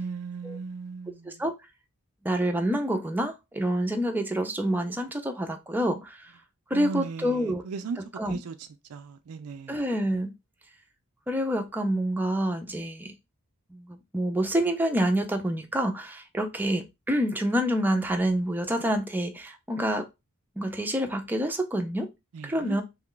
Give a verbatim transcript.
음. 곳에서 '나를 만난 거구나.' 이런 생각이 들어서 좀 많이 상처도 받았고요. 어 그리고 네. 또 그게 상처가 약간 되죠 진짜. 네네. 예. 그리고 약간 뭔가 이제 뭔가 뭐 못생긴 편이 아니었다 보니까 이렇게 중간중간 다른 뭐 여자들한테 뭔가 뭔가 대시를 받기도 했었거든요. 네. 그러면